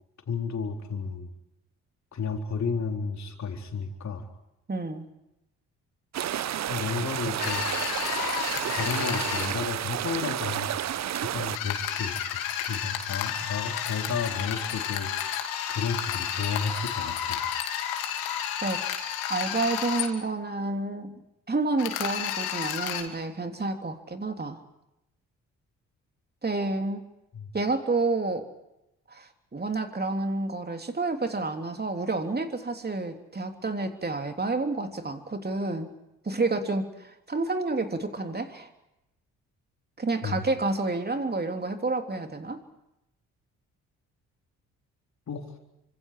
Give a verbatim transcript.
돈도 좀 그냥 버리는 수가 있으니까 음. 뭔가를 이렇게 다른 뭔가를 가져오면서 기사가 될 수도 있으니까 제가 머릿속에 그런 식으로 조언했을 것 같아요. 네, 알게 해주는 거는 한 번도 조언해보진 않았는데 괜찮을 것 같긴 하다. 네, 얘가 또 워낙 그런 거를 시도해보질 않아서 우리 언니도 사실 대학 다닐 때 알바 해본 것 같지가 않거든. 우리가 좀 상상력이 부족한데? 그냥 가게 음, 가서 일하는 거 이런 거 해보라고 해야 되나? 뭐